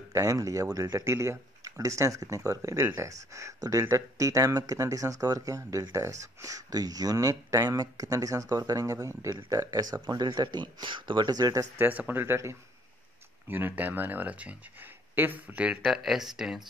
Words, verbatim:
Time लिया वो delta T लिया, डिस्टेंस कितनी कवर करी, डेल्टा एस। तो डेल्टा टी टाइम में कितना डिस्टेंस कवर किया, डेल्टा एस। तो यूनिट टाइम में कितना डिस्टेंस कवर करेंगे भाई, delta S upon delta T. तो what is delta S upon delta T, unit time में आने वाला change. If delta S tense